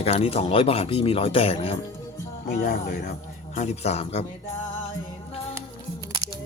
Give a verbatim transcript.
รายการนี้สองร้อยบาทพี่มีร้อยแตกนะครับไม่ยากเลยนะครับห้าสิบสามครับ